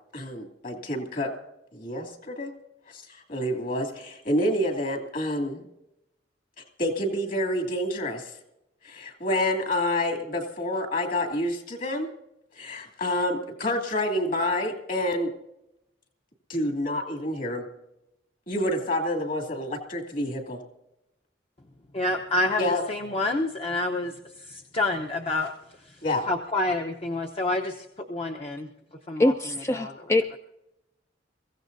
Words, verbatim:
by Tim Cook yesterday, I believe it was. In any event, um, they can be very dangerous. When I, before I got used to them, um, cars driving by and do not even hear them. You would have thought of them as an electric vehicle. Yeah, I have yeah. the same ones, and I was stunned about yeah. how quiet everything was. So I just put one in if I'm walking it's, the dog. It,